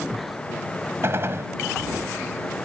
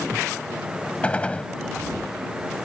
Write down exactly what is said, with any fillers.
(no speech)